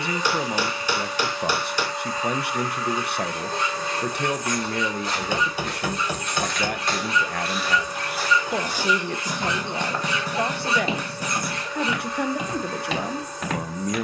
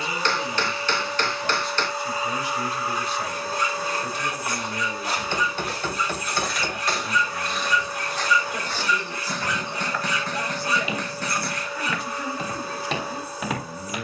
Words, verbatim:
Turning to a mic left her thoughts, she plunged into the recital, her tale being merely a repetition of that given to Adam Adams. Well, maybe it's a funny life. False events. How did you come down to the drum? From mere